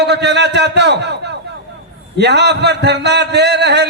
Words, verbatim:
को कहना चाहता हूं, यहां पर धरना दे रहे